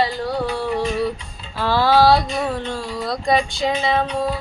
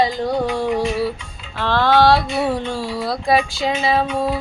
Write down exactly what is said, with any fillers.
ఆగును ఒక క్షణము